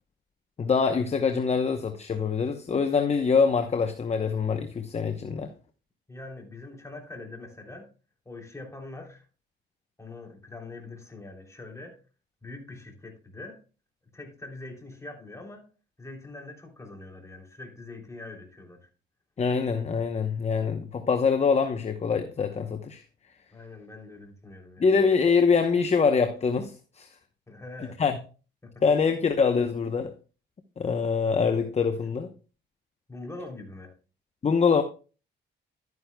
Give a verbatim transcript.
Daha yüksek hacimlerde de satış yapabiliriz. O yüzden bir yağı markalaştırma hedefim var iki üç sene içinde. Yani bizim Çanakkale'de mesela o işi yapanlar, onu planlayabilirsin yani. Şöyle büyük bir şirket bir de. Tek tabii zeytin işi yapmıyor ama zeytinden de çok kazanıyorlar yani. Sürekli zeytinyağı üretiyorlar. Aynen, aynen. Yani pa- pazarda olan bir şey, kolay zaten satış. Aynen, ben de öyle düşünüyorum Bir de yani. bir Airbnb işi var yaptığımız. Bir He. tane, bir tane ev kiralıyoruz burada. Ee, Erdek tarafında. Bungalov gibi mi? Bungalov.